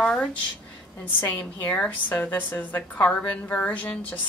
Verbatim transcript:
charge, and same here. So this is the carbon version, just